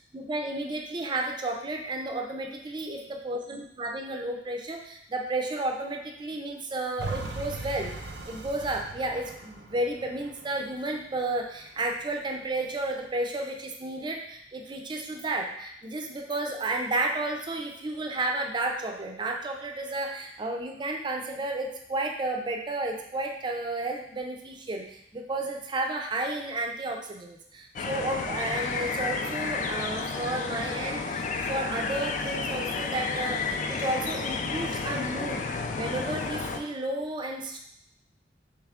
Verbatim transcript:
You can immediately have a chocolate, and the automatically, if the person is having a low pressure, the pressure automatically means uh, it goes well, it goes up. Yeah, it's very means the human uh, actual temperature or the pressure which is needed, it reaches to that. Just because, and that also, if you will have a dark chocolate, dark chocolate is a uh, you can consider it's quite uh, better, it's quite uh, health beneficial, because it's have a high in antioxidants. So, uh, and it's also uh, for my end, for other things also, that uh, it also improves our mood whenever we feel low and